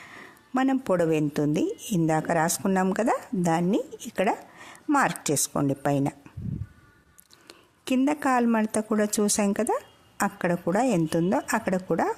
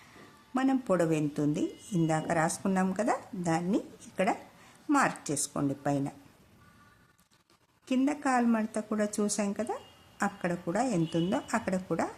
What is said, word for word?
మనం పొడవు ఎంత ఉంది ఇందాక రాసుకున్నాం కదా, దాన్ని ఇక్కడ మార్క్ చేసుకోండి. పైన కింద కాలు మడత కూడా చూసాం కదా, అక్కడ కూడా ఎంత ఉందో అక్కడ కూడా